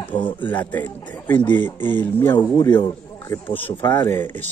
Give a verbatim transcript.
latente. Quindi il mio augurio che posso fare è